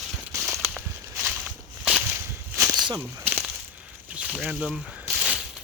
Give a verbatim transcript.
some just random